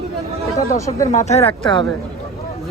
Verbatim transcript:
এটা দর্শকদের মাথায় রাখতে হবে।